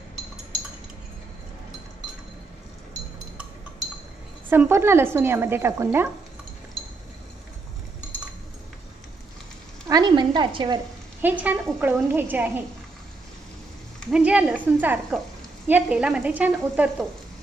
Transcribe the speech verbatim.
संपूर्ण लसूण यामध्ये टाकून द्या आणि मंद आचेवर हे छान उकळवून घ्यायचे आहे, म्हणजे या लसूणचा अर्क या तेलामध्ये छान उतरतो।